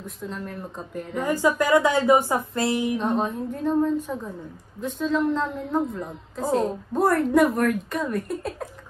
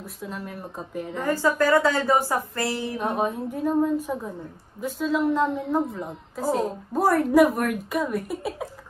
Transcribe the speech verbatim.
Gusto namin magkapera. Dahil sa pera, dahil daw sa fame. Oo, hindi naman sa ganun. Gusto lang namin mag-vlog. Kasi, oh. bored na bored kami.